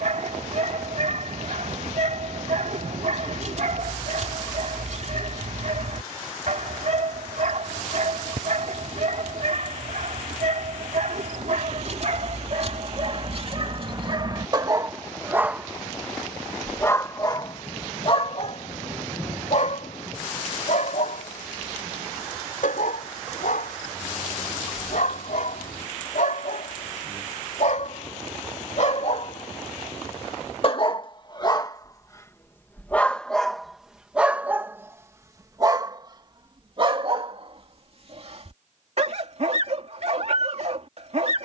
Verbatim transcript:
(no speech)